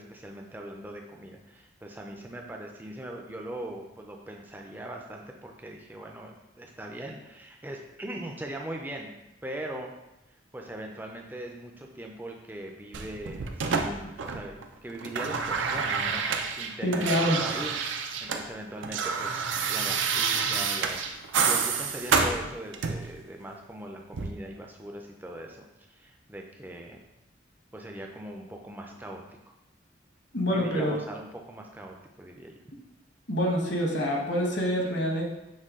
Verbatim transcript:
especialmente hablando de comida. Entonces a mí se me pareció, se me- yo lo, pues, lo pensaría bastante porque dije, bueno, está bien, es, sería muy bien, pero pues eventualmente es mucho tiempo el que vive, o sea, que viviría las personas, ¿no? Sin Sí, tener claro. salud. Entonces eventualmente pues la basura, la- yo, yo pensaría en todo eso de, de- de más como la comida y basuras y todo eso, de que pues sería como un poco más caótico. Bueno, Viviríamos pero algo un poco más caótico, diría yo. bueno, sí, o sea, puede ser real,